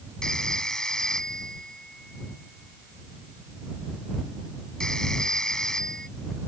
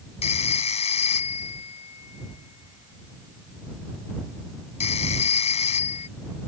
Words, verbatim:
(no speech)